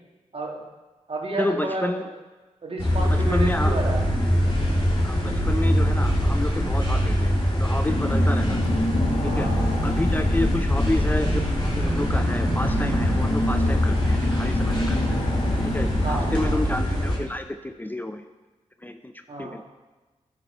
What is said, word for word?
अभी देखो बचपन बचपन में आप बचपन में जो है ना हम लोग के बहुत हॉबीज है, तो हॉबीज बदलता रहता है, ठीक है। अभी जाके कुछ हॉबीज है जो हम लोग का है, पास टाइम है, वो हम लोग पास टाइम करते हैं, खाली समय में करते हैं, ठीक है। हफ्ते में तुम जानते हो कि लाइफ इतनी बिजी हो गई, मैं इतनी छुट्टी मिली,